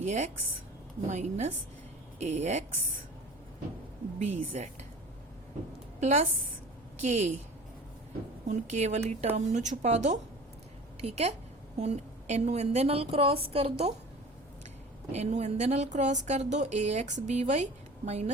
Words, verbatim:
x minus ax bz plus k, ਹੁਣ k ਵਾਲੀ term ਨੂੰ ਛੁਪਾ ਦੋ, ਠੀਕ ਹੈ। ਹੁਣ ਇਹਨੂੰ ਇਹਦੇ ਨਾਲ ਕ੍ਰੋਸ ਕਰ ਦੋ, ਇਹਨੂੰ ਇਹਦੇ ਨਾਲ ਕ੍ਰੋਸ ਕਰ ਦੋ, ax by minus